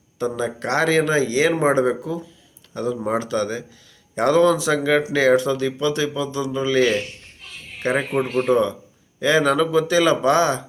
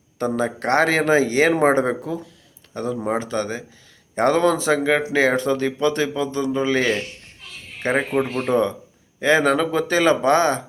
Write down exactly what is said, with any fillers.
ತನ್ನ ಕಾರ್ಯನ ಏನು ಮಾಡಬೇಕು ಅದನ್ನು ಮಾಡ್ತಾಯಿದೆ. ಯಾವುದೋ ಒಂದು ಸಂಘಟನೆ ಎರಡು ಸಾವಿರದ ಇಪ್ಪತ್ತು ಇಪ್ಪತ್ತೊಂದರಲ್ಲಿ ಕರೆ ಕೊಟ್ಬಿಟ್ಟು ಏ ನನಗೆ ಗೊತ್ತಿಲ್ಲಪ್ಪ